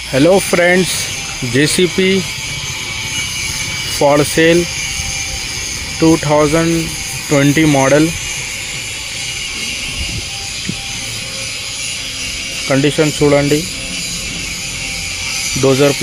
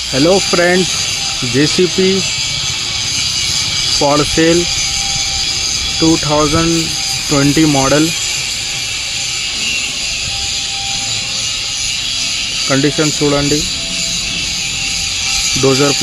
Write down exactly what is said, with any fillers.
Hello friends, JCB for sale two thousand twenty model, condition చూడండి. Dozer